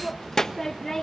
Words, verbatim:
subscribe, like.